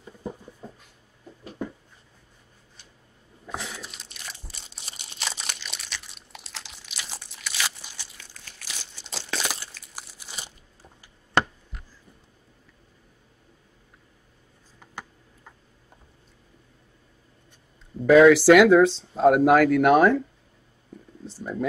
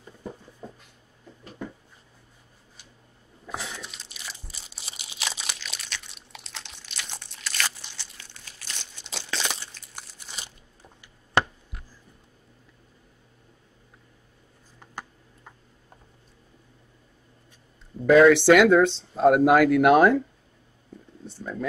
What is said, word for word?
Barry Sanders out of ninety-nine. Mister McMahon.